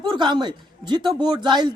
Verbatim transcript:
काम आहे, जिथं बोट जाईल